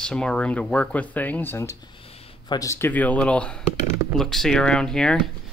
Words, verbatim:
some more room to work with things. And if I just give you a little look-see around here,